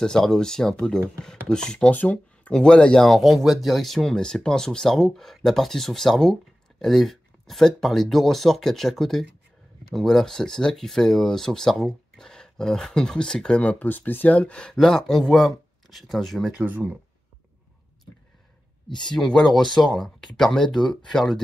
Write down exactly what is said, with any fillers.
Ça servait aussi un peu de, de suspension. On voit là, il y a un renvoi de direction, mais c'est pas un sauve-cerveau. La partie sauve-cerveau, elle est faite par les deux ressorts qu'il y a de chaque côté. Donc voilà, c'est ça qui fait euh, sauve-cerveau. Euh, c'est quand même un peu spécial. Là, on voit... Attends, je vais mettre le zoom. Ici, on voit le ressort là, qui permet de faire le